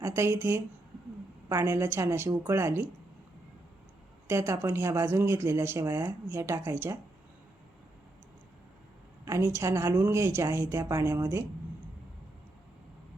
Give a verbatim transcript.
आता इथे पाण्याला छान अशी उकळ आली, त्यात आपण ह्या भाजून घेतलेल्या शेवया ह्या टाकायच्या आणि छान हलवून घ्यायच्या आहे त्या पाण्यामध्ये।